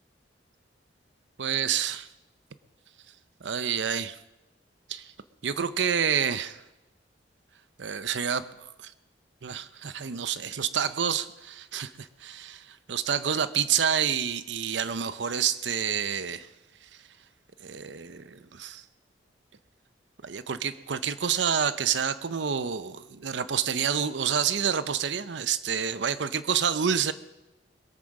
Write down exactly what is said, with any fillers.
Pues, ay, ay. Yo creo que eh, sería, la- ay, no sé, los tacos, los tacos, la pizza y, y a lo mejor este, eh, vaya, cualquier, cualquier cosa que sea como de repostería, dul- o sea, sí, de repostería, este, vaya, cualquier cosa dulce.